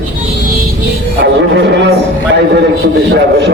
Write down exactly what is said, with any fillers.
আর একটু বেশি